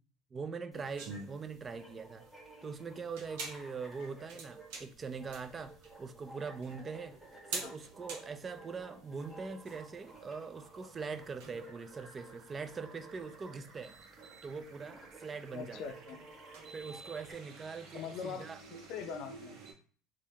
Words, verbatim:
वो मैंने ट्राई वो मैंने ट्राई किया था। तो उसमें क्या होता है कि वो होता है ना एक चने का आटा, उसको पूरा भूनते हैं, फिर उसको ऐसा पूरा भूनते हैं, फिर ऐसे उसको फ्लैट करते हैं पूरे सरफेस पे, फ्लैट सरफेस पे उसको घिसते हैं तो वो पूरा फ्लैट बन जाता है। फिर उसको ऐसे निकाल के मतलब आप